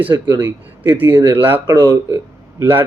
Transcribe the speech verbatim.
શક્યો નહીં, તેથી એને લાકડો લાટ